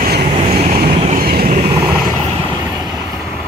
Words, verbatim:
(no speech)